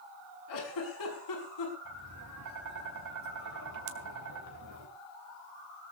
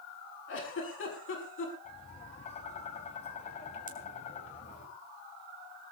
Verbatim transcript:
(no speech)